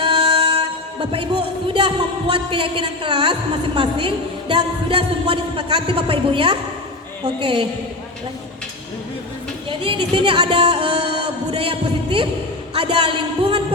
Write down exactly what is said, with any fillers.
Bapak Ibu sudah membuat keyakinan kelas masing-masing dan sudah semua disepakati Bapak Ibu ya. Oke. Jadi di sini ada uh, budaya positif, ada lingkungan